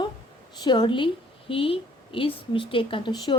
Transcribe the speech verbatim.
surely he is mistaken. तो